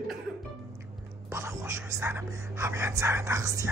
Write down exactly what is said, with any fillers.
Bala xoş gözlərim, hamıyan səvət axsiyəm.